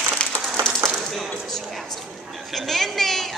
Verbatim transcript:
And then they